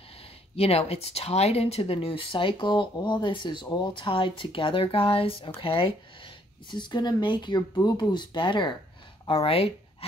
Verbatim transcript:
You know, it's tied into the new cycle. All this is all tied together, guys, okay? This is going to make your boo-boos better, all right?